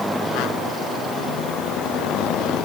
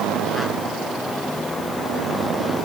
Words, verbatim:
(no speech)